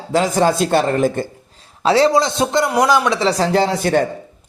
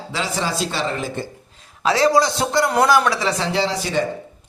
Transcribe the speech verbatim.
தனுசு ராசிக்காரர்களுக்கு. அதே போல் சுக்கிரன் மூணாம் இடத்துல சஞ்சாரம் செய்கிறார்.